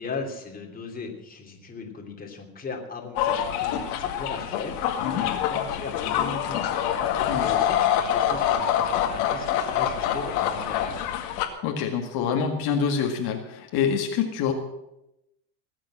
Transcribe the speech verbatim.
L'idéal, c'est de doser. Si si tu veux une communication claire avant de faire un appel, tu peux rassurer, mais ne pas en faire uniquement un appel. Après, tu peux proposer des outils généralistes pour ajuster les besoins de la personne. Ok, donc il faut vraiment bien doser au final. Et est-ce que tu